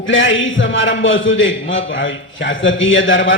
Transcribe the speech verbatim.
कुठल्याही समारंभ असू देत, मग शासकीय दरबार